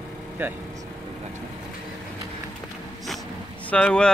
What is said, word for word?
Okay. So uh,